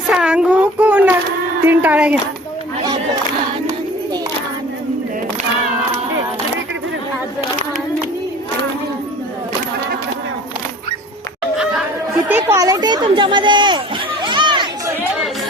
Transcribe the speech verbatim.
सांगू कोणा तीन टाळ्या घ्या. किती क्वालिटी तुमच्यामध्ये.